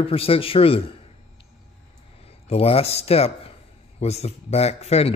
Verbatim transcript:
one hundred percent sure the last step was the back fender.